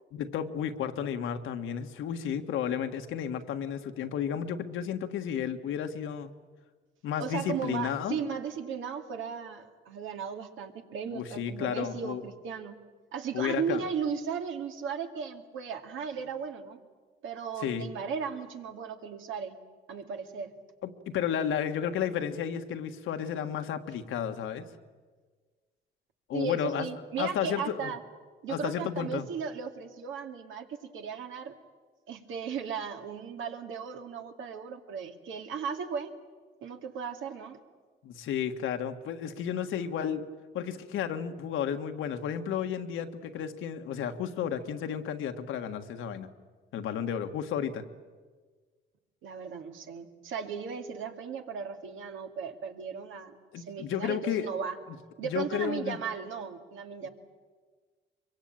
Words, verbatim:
De top, uy, cuarto Neymar también es, uy, sí, probablemente es que Neymar también en su tiempo, digamos, yo, cre- yo siento que si él hubiera sido O más sea, como más, sí, disciplinado, más disciplinado fuera, ha ganado bastantes premios, uy, tal sí, como claro, Messi o hu- Cristiano. Así que, ay, hubiera, mira, y ca- Luis Suárez, Luis Suárez que, pues, ajá, él era bueno, ¿no? Pero sí. Neymar era mucho más bueno que Luis Suárez, a mi parecer. Y Pero la, la- yo creo que la diferencia ahí es que Luis Suárez era más aplicado, ¿sabes? O Sí, eso bueno, sí. hasta, Mira hasta que hasta, cierto, yo hasta creo que cierto hasta Messi punto. le, le ofreció a Neymar que si quería ganar este, la, un balón de oro, una bota de oro, pero es que él, ajá, se fue. Uno que puede hacer, ¿no? Sí, claro. Pues es que yo no sé igual, porque es que quedaron jugadores muy buenos. Por ejemplo, hoy en día, ¿tú qué crees que, o sea, justo ahora, quién sería un candidato para ganarse esa vaina? El Balón de Oro, justo ahorita. La verdad, no sé. O sea, yo iba a decir Rafinha, pero Rafinha no, per- perdieron la, la Yo semifinal, creo entonces no que, va. De yo pronto la creo, Yamal, no, la Yamal.